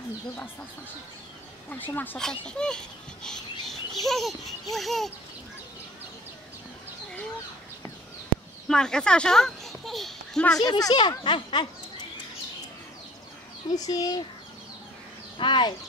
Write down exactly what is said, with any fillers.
আসো আসো মার সাথে আসো মার কাছে আসো মিশি মিশি আয় আয় মিশি আয়